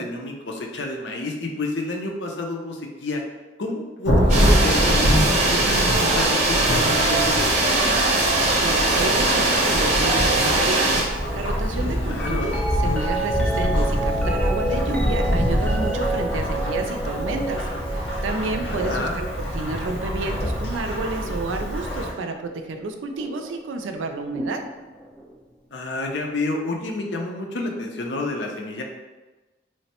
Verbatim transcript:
tener mi cosecha de maíz y, pues, el año pasado hubo sequía. ¿Cómo puedo proteger mis cultivos de las inundaciones y mejorar los ahorros de los agricultores? La rotación de cultivos, semillas resistentes y captar agua de lluvia ayudan mucho frente a sequías y tormentas. También puedes usar Ajá. cortinas rompevientos con árboles o arbustos para proteger los cultivos y conservar la humedad. Ah, ya veo. Oye, me llamó mucho la atención lo de la semilla.